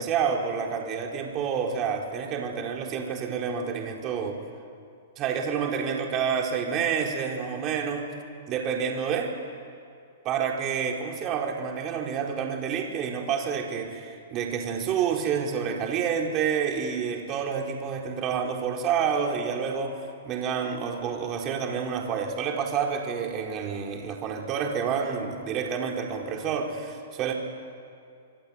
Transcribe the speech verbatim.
demasiado por la cantidad de tiempo, o sea, tienes que mantenerlo siempre haciéndole mantenimiento, o sea, hay que hacerle mantenimiento cada seis meses, más o menos, dependiendo de, para que, ¿cómo se llama? Para que mantenga la unidad totalmente limpia y no pase de que, de que se ensucie, se sobrecaliente y todos los equipos estén trabajando forzados y ya luego vengan o- o- ocasiones también una falla. Suele pasar de que en el- los conectores que van directamente al compresor, suele